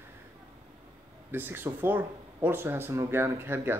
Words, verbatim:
The six oh four also has an organic head gasket.